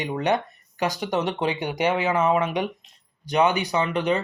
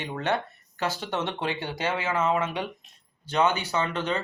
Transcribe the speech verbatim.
உள்ள கஷ்டத்தை வந்து குறைக்கிறது. தேவையான ஆவணங்கள் ஜாதி சான்றிதழ்,